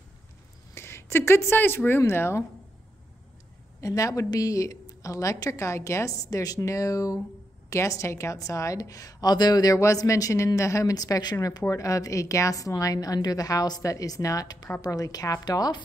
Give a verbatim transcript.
It's a good sized room though. And that would be electric, I guess. There's no gas tank outside, although there was mention in the home inspection report of a gas line under the house that is not properly capped off.